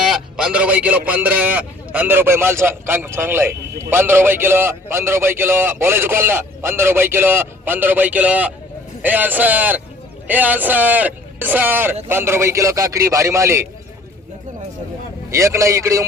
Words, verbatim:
पंधरा रुपये किलो पंधरा पंधरा रुपये माल चांगला आहे पंधरा रुपये किलो पंधरा रुपये किलो बोलायचं कोण ना पंधरा रुपये किलो पंधरा रुपये किलो हे सर हे सर सर पंधरा रुपये किलो काकडी भारी माली एक नाही इकडे